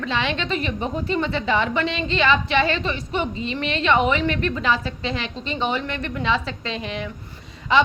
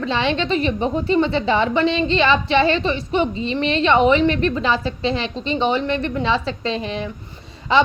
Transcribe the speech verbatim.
बनाएंगे तो ये बहुत ही मज़ेदार बनेंगी। आप चाहे तो इसको घी में या ऑयल में भी बना सकते हैं, कुकिंग ऑयल में भी बना सकते हैं।